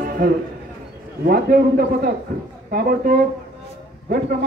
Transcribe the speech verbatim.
वाद्यवृंद पथक ताबडतोब गट क्रमांक